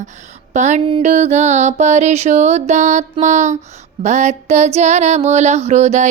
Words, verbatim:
పండుగ పరిశుద్ధాత్మ భక్త జనముల హృదయ